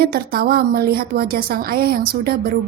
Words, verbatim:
tertawa melihat wajah sang ayah yang sudah berubah